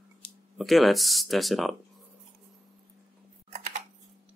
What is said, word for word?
Okay, let's test it out.